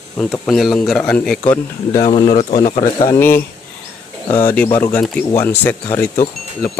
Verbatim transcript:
untuk penyelenggaraan Ekon. Dan menurut owner kereta nih uh, dia baru ganti one set hari itu lepas